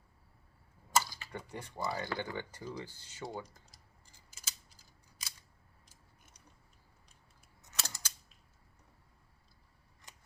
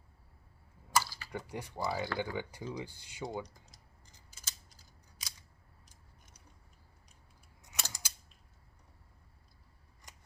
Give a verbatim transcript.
Strip this wire a little bit too, it's short.